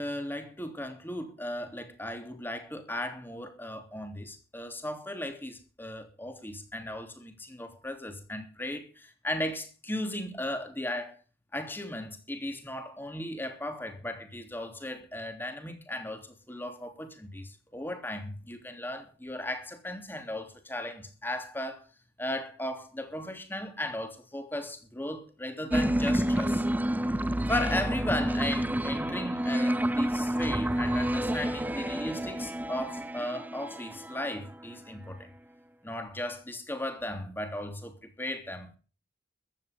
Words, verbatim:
uh, like to conclude, uh, like I would like to add more uh, on this. Uh, software life is uh, office and also mixing of process and trade and excusing uh, the uh, achievements. It is not only a perfect, but it is also a, a dynamic and also full of opportunities. Over time, you can learn your acceptance and also challenge as per uh, of the professional and also focus growth rather than just stress. For everyone I'm entering uh, this field and understanding the realistics of uh, office life is important. Not just discover them, but also prepare them